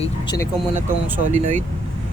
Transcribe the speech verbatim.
Chinek ko muna tong solenoid.